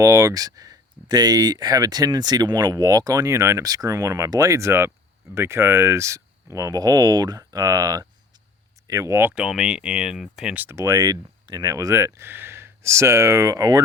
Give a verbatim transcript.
logs, they have a tendency to want to walk on you, and I end up screwing one of my blades up because, lo and behold, uh, it walked on me and pinched the blade, and that was it. So I ordered